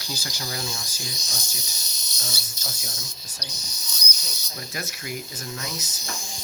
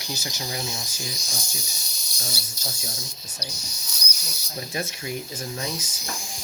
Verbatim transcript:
New section right on the osseous, osseous, um, osteotomy, the site. What it does create is a nice